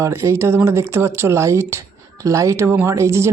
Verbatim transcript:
আর এইটা তোমরা দেখতে পাচ্ছ লাইট লাইট এবং হর্ন। এই যে